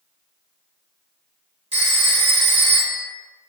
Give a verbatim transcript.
(no speech)